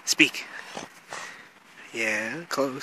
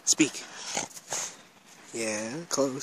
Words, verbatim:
Speak. Yeah, close.